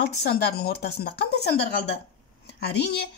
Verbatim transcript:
алты сандарының ортасында қандай сандар қалды? Әрине,